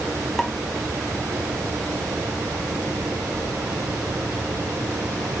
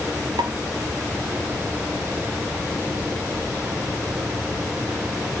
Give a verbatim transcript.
(no speech)